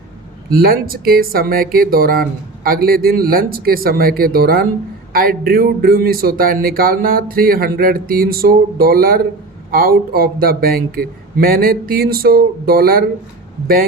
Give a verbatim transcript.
lunch के समय के दौरान, अगले दिन लंच के समय के दौरान आई ड्रू ड्रू मिस होता है निकालना, थ्री हंड्रेड तीन सौ dollar out of the bank, मैंने तीन सौ डॉलर बैंक